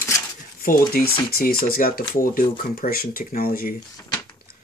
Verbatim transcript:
full D C T, so it's got the full dual compression technology.